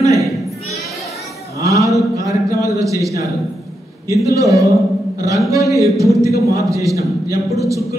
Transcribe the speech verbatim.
ఆరు కార్యక్రమాలు ఈరోజు చేసినారు. ఇందులో రంగోలి పూర్తిగా మార్పు చేసినాం. ఎప్పుడు చుక్కలు